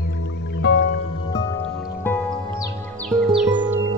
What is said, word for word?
(no speech)